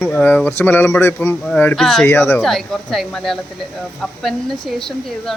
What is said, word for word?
കുറച്ച് മലയാളം പടം ഇപ്പം അടുപ്പിച്ച് ചെയ്യാതെ കുറച്ചായി മലയാളത്തില്. അപ്പന് ശേഷം ചെയ്തതാണ്.